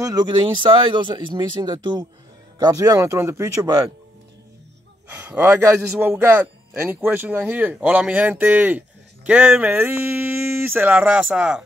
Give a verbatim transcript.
Look at the inside. Also, it's missing the two caps here. I'm gonna throw in the picture, but all right, guys, this is what we got. Any questions on here? Hola, mi gente. ¿Qué me dice la raza?